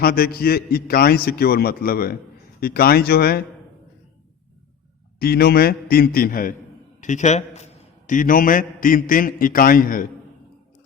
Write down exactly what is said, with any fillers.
यहाँ देखिए इकाई से केवल मतलब है, इकाई जो है तीनों में तीन तीन है, ठीक है, तीनों में तीन तीन इकाई है।